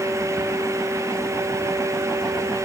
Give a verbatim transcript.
(no speech)